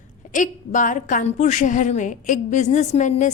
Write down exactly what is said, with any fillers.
एक बार कानपुर शहर में एक बिजनेसमैन ने